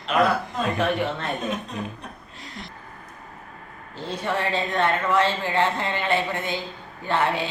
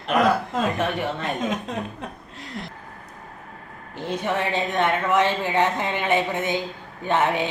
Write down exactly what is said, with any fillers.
ഈശോയുടെ ദാരുണമായ പീഡാസഹനങ്ങളെ പ്രതി പിതാവേ